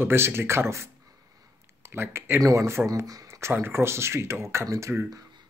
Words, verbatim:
So basically cut off like anyone from trying to cross the street or coming through